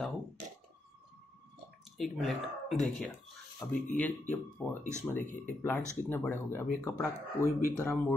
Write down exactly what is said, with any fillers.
हूँ, एक मिनट देखिए अभी ये ये इसमें देखिए ये प्लांट्स कितने बड़े हो गए। अब ये कपड़ा कोई भी तरह मोड़